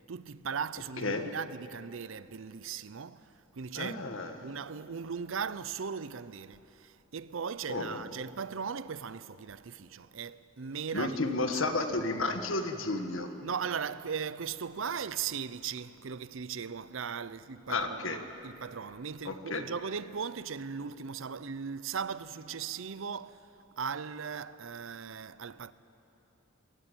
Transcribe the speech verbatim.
tutti i palazzi sono okay. illuminati di candele, è bellissimo, quindi c'è ah. una, un, un lungarno solo di candele, e poi c'è, oh. la, c'è il patrono e poi fanno i fuochi d'artificio, è meraviglioso. L'ultimo sabato di maggio o di giugno? No, allora eh, questo qua è il sedici, quello che ti dicevo, la, il, patrono, ah, okay. il patrono, mentre okay. il gioco del ponte c'è l'ultimo sabato, il sabato successivo al, eh, al patrono.